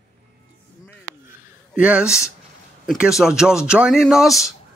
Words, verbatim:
Yes, in case you're just joining us,